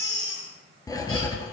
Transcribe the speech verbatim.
(no speech)